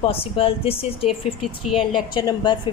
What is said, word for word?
possible. This is day fifty-three and lecture number